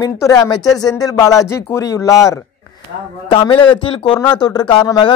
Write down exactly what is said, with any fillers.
மின்துறை அமைச்சர் செந்தில் பாலாஜி கூறியுள்ளார். தமிழகத்தில் கொரோனா தொற்று காரணமாக